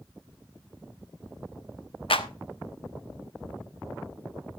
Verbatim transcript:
(no speech)